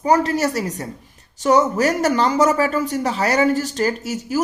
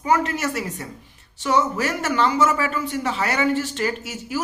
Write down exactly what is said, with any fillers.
spontaneous emission. So when the number of atoms in the higher energy state is